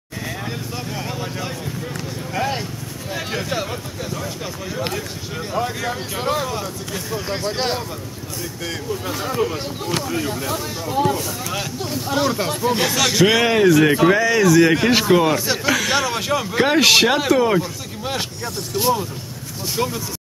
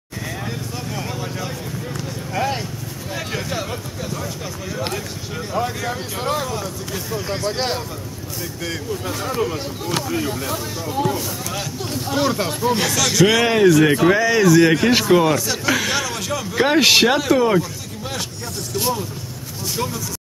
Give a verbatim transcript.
Ej! Olha que a minha sorocona, se quis da bagaça. Crazy, crazy, який шкор. Kas čia toks?